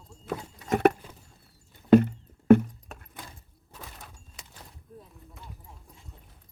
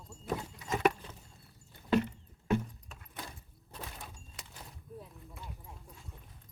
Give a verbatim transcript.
(no speech)